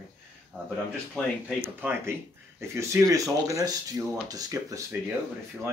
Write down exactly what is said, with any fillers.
Uh, but I'm just playing paper pipey. If you're a serious organist, you'll want to skip this video, but if you like